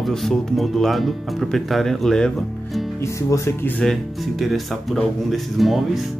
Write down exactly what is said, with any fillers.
móvel solto modulado, a proprietária leva. E se você quiser se interessar por algum desses móveis,